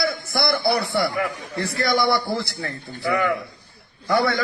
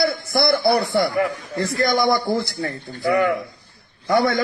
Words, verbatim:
Sir और sir, इसके अलावा कुछ नहीं तुमसे। हाँ भाई।